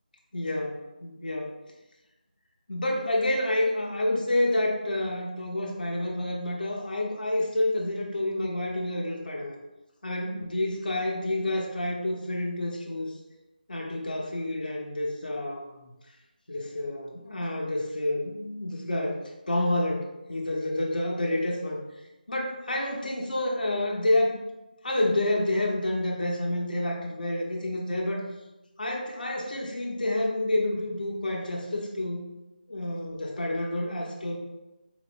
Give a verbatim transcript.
Yeah, yeah. But again, I I would say that uh, talking about Spider-Man for that matter, I I still consider Tobey Maguire to be the original Spider-Man. I mean, these guys these guys tried to fit into his shoes, Andrew Garfield and this um this uh, uh, this uh, this guy Tom Holland. He's the the, the the the latest one. But I don't think so. Uh, they have. I mean, they have they have done their best. I mean, they have acted well. Everything is there, but I th- I still feel they haven't been able to do quite justice to uh, the Spider-Man role as to.